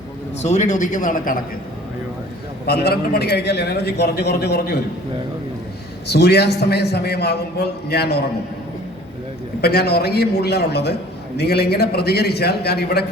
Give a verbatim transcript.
സൂര്യൻ ഉദിക്കുന്നതാണ് കണക്ക്. പന്ത്രണ്ട് മണി കഴിഞ്ഞാൽ എനർജി കുറഞ്ഞ് കുറഞ്ഞ് കുറഞ്ഞു വരും. സൂര്യാസ്തമയ സമയമാകുമ്പോൾ ഞാൻ ഉറങ്ങും. ഇപ്പം ഞാൻ ഉറങ്ങിയ മൂഡിലാണുള്ളത്. നിങ്ങൾ എങ്ങനെ പ്രതികരിച്ചാൽ ഞാൻ ഇവിടെ